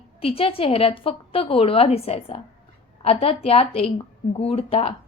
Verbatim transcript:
तिच्या चेहऱ्यात फक्त गोडवा दिसायचा. आता त्यात एक गूढता.